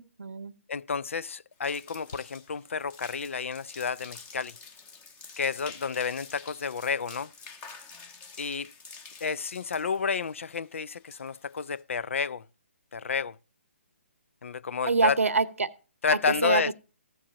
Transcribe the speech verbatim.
Ujú. Entonces, hay como, por ejemplo, un ferrocarril ahí en la ciudad de Mexicali, que es do donde venden tacos de borrego, ¿no? Y es insalubre, y mucha gente dice que son los tacos de perrego perrego. En vez como ¿Y a tra qué a qué a qué se tratando de